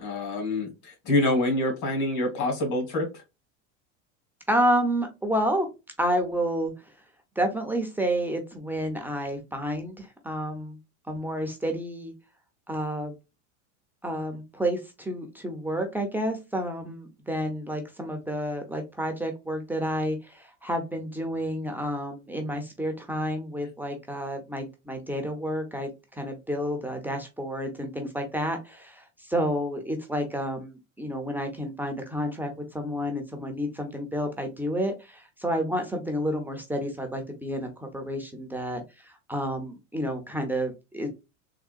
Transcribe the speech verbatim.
Um, do you know when you're planning your possible trip? Um, well, I will definitely say it's when I find um, a more steady uh, um, place to to work, I guess, um, than like some of the like project work that I have been doing um, in my spare time with like uh, my my data work. I kind of build uh, dashboards and things like that. So it's like, um, you know, when I can find a contract with someone and someone needs something built, I do it. So I want something a little more steady. So I'd like to be in a corporation that, um, you know, kind of